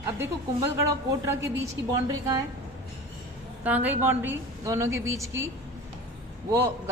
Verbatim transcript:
अब देखो कुंभलगढ़ और कोटरा के बीच की बाउंड्री कहाँ है, कहाँ गई बाउंड्री दोनों के बीच की, वो